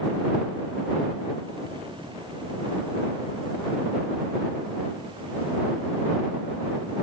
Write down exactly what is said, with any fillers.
(no speech)